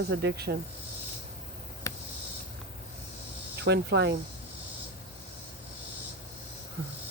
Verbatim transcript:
Addiction. Twin flame.